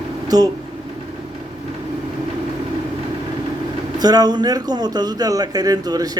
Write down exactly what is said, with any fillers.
তো ফেরাউনের ক্ষমতা যদি আল্লাহ কাইরে নিতে পারে, সে